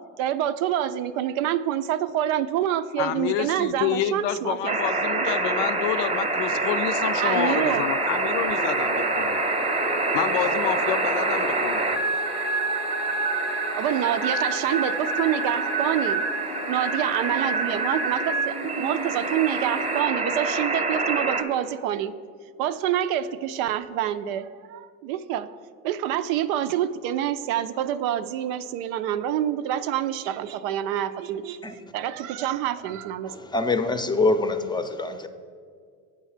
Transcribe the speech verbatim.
داره با تو بازی میکنه، میگه من کنسرت خوردم تو مافیایی، میگه نه زهرا شمس داشت با من بازی میکرد به من دو داد، من کسخل نیستم شما رو بزنم، امیر رو میزدم من بازی مافیا بلدم بکنم. بابا نادیه قشنگ بهت گفت تو نگهبانی، نادیه عملا روی ما مرتضی تو نگهبانی، بذار شیلدت بیفته ما با تو بازی کنیم، باز تو نگرفتی که شهرونده. بخیال بلکه بچه یه بازی بود دیگه، مرسی از گاد بازی، مرسی میلان همراهمون بود. بچه من میشنوم تا پایان حرفاتون، فقط تو کوچه هم حرف نمیتونم بزنم. امیر مرسی قربونت بازی رو انجام